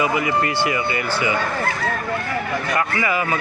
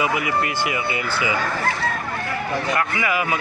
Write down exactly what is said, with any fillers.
W P C o, Kelso. Kak na, mag